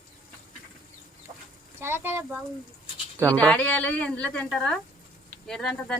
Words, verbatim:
చాలా చాలా బాగుంది. డాడీ వాళ్ళు ఎందులో తింటారో ఏడు తింటారు.